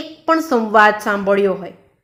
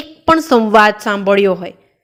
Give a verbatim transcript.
પણ સંવાદ સાંભળ્યો હોય